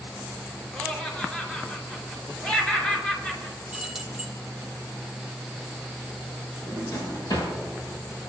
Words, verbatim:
(no speech)